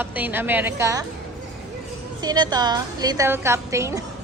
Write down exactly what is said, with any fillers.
Captain America? Sino to? Little Captain?